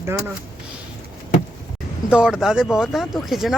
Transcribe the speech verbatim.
ਦਾਣਾ ਦੌੜਦਾ ਤੇ ਬਹੁਤ ਆ, ਤੂੰ ਖਿੱਚਣਾ